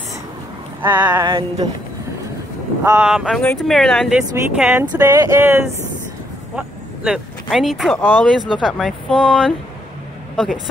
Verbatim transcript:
and um, I'm going to Maryland this weekend. Today is what? Look, I need to always look at my phone. Okay, so